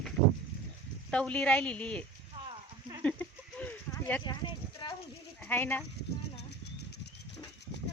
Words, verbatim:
तवली राहिलेली आहे आहे ना.